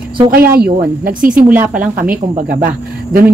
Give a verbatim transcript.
So kaya yun, nagsisimula pa lang kami kumbaga ba. Ganun